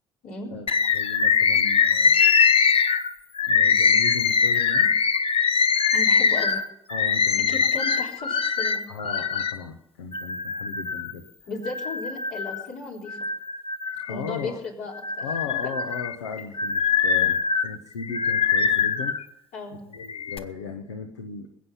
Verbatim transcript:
إمم. آآ زي مثلًا آآ The Amazing Spider-Man. أنا باحبه أوي. آه وأنا كمان أكيد جدًا. كان تحفة في السينما. آه، آه طبعًا، كان كان كان حلو جدًا بجد. بالذات لو زن لو سينما نضيفة، الموضوع آه، بيفرق بقى أكتر. آه، آه، آه فعلًا كانت كانت ثري دي وكانت كويسة جدًا، آه. يعني كانت ال